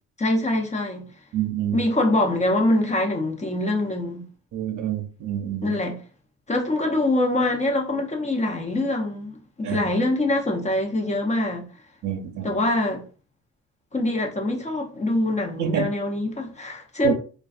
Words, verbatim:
ใช่ใช่ใช่อืมอืมมีคนบอกเหมือนกันว่ามันคล้ายหนังจีนเรื่องหนึ่งอืมอืมอืมอืมนั่นแหละแล้วตุ้มก็ดูมาเนี่ยเราก็มันก็มีหลายเรื่องหลายเรื่องที่น่าสนใจคือเยอะมากอืมอืมแต่ว่าคุณดีอาจจะไม่ชอบดูหนังแนวแนวนี้ป่ะเชื่อ